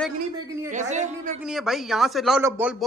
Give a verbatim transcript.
फेंकनी फेंकनी है, कैसे नहीं फेंकनी है भाई? यहाँ से लाओ लो, बॉल